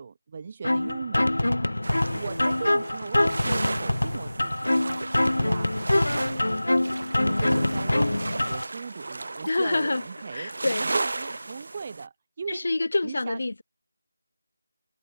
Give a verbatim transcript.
有文学的优美。我在这种时候，我总是否定我自己，说：“哎呀，我真不该独处，我孤独了，我需要有人陪。”对，我就不不会的，因这为是一个正你想向的例子。